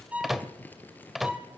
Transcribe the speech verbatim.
(no speech)